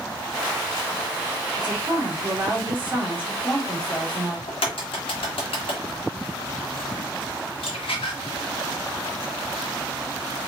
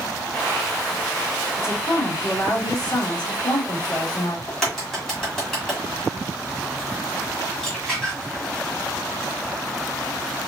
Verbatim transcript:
It's important to allow these signs to form themselves in our